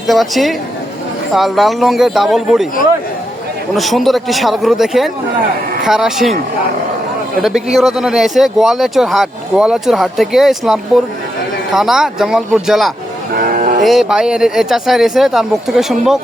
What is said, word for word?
দেখতে পাচ্ছি আর লাল রঙের ডাবল বডি কোনো সুন্দর একটি ষাঁড় গরু দেখেন, খাড়া শিং। এটা বিক্রি করার জন্য নিয়ে এসে গোয়ালচর হাট, গোয়ালচর হাট থেকে ইসলামপুর থানা, জামালপুর জেলা। এই ভাই এই চাষায় এসে তার মুখ থেকে শুনবো